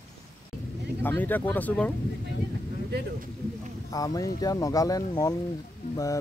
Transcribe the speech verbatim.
আমি এতিয়া ক'ত আছোঁ বাৰু? আমি এতিয়া নাগালেণ্ড মন